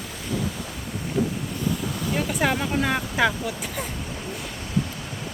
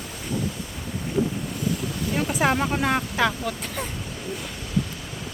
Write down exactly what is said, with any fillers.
Yung kasama ko nakakatakot.